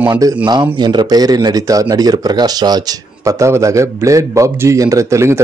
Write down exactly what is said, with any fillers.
ஆண்டு நாம் என்ற பெயரில் நடித்தார் நடிகர் பிரகாஷ் ராஜ். பத்தாவதாக பிளேட் பப்ஜி என்ற தெலுங்கு